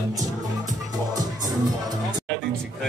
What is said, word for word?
one, two, one, two, one.